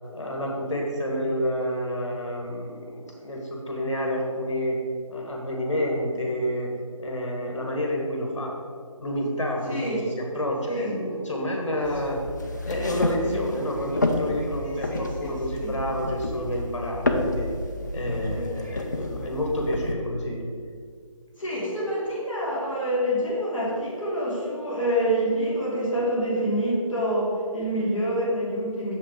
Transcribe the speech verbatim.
a l'acutezza nel mhmm, nel sottolineare alcuni a avvenimenti, ehm, la maniera in cui lo fa, l'umiltà con cui ci si Sì, approccia. sì. Insomma è una è è una lezione, no, quando ti trovi di fronte a Sì, qualcuno sì, così sì. bravo, c'è solo da imparare, quindi, ehm, è molto piacevole, sì. Sì, stamattina, uhm, leggevo un articolo su, ehm, il libro che è stato definito il migliore negli ultimi